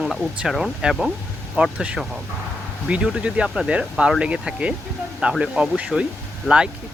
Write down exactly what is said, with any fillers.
বাংলা উচ্চারণ এবং অর্থসহ। ভিডিওটি যদি আপনাদের ভালো লেগে থাকে তাহলে অবশ্যই লাইক